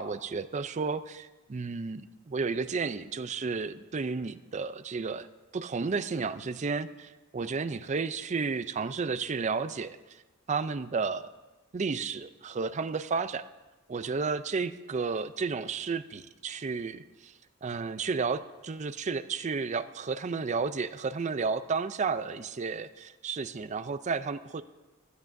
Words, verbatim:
我觉得说，嗯，我有一个建议，就是对于你的这个不同的信仰之间，我觉得你可以去尝试的去了解他们的历史和他们的发展。我觉得这个这种是比去，嗯，去聊就是去去聊和他们了解和他们聊当下的一些事情，然后在他们或